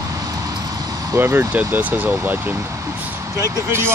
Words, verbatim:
Whoever did this is a legend. Drag the video